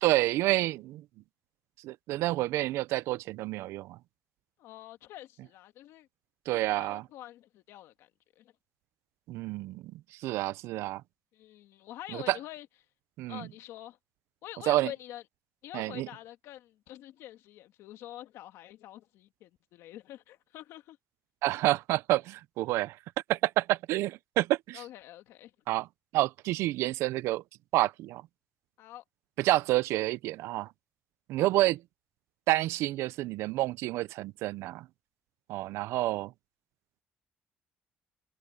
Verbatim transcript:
对，因为人人毁灭，你有再多钱都没有用啊。哦，确实啊，就是对啊，突然死掉的感觉。嗯，是啊，是啊。嗯，我还以为你会，嗯、呃，你说，我我以为你的你会回答的更就是现实一点，比如说小孩消失一天之类的。不会。OK OK。好，那我继续延伸这个话题哈。好。比较哲学一点的哈，你会不会担心就是你的梦境会成真啊？哦，然后